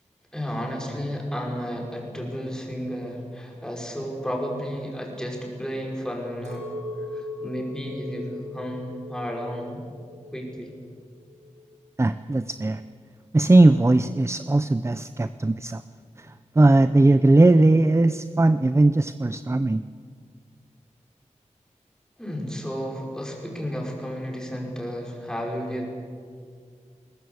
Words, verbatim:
Yeah, honestly, I'm a, a triple singer, uh, so probably uh, just playing for now. Maybe we'll hum along quickly. Ah, that's fair. My singing voice is also best kept to myself. But the ukulele is fun even just for strumming. Hmm, so, uh, speaking of community center, have you